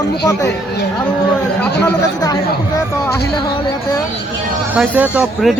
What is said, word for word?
সন্মুখতে আৰু আপোনালোকে যদি আহিব খোজে তো আহিলে হ'ল ইয়াতে চাইছে তো